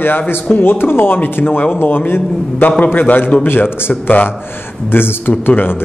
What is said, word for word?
variáveis com outro nome, que não é o nome da propriedade do objeto que você está desestruturando.